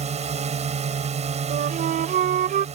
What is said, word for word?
(no speech)